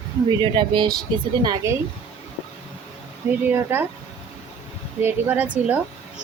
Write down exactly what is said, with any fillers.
ভিডিওটা বেশ কিছুদিন আগেই ভিডিওটা রেডি করা ছিল,